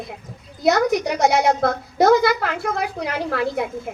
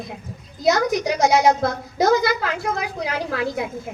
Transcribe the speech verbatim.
यह चित्रकला लगभग दो हज़ार पाँच सौ वर्ष पुरानी मानी जाती है।